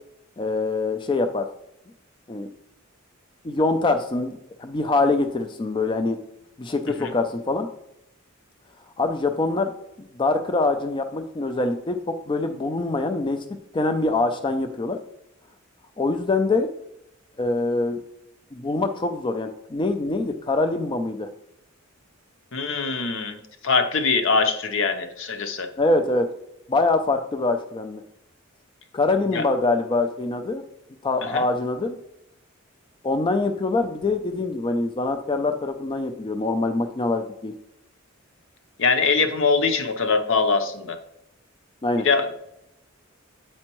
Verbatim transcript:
e, şey yapar. Yani yontarsın, bir hale getirirsin böyle hani bir şekle sokarsın falan. Abi Japonlar Darkra ağacını yapmak için özellikle çok böyle bulunmayan, nesli tükenen bir ağaçtan yapıyorlar. O yüzden de e, bulmak çok zor yani. Ne, neydi? Karalimba mıydı? Hmm, farklı bir ağaç türü yani kısacası. Evet evet. Bayağı farklı bir ağaç türü. Ya. Karalimba galiba şeyin adı, ta- Aha. ağacın adı. Ondan yapıyorlar. Bir de dediğim gibi hani zanaatkarlar tarafından yapılıyor. Normal makineler gibi değil. Yani el yapımı olduğu için o kadar pahalı aslında. Bir Aynen. de